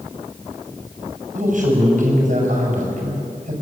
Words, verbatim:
Little children came to that eye doctor